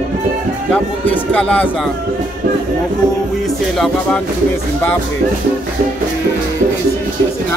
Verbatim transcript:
lapho esikhalaza ngokubuyisela kwabantu beZimbabwe